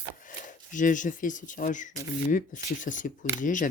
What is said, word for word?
Je, je fais ce tirage aujourd'hui parce que ça s'est posé.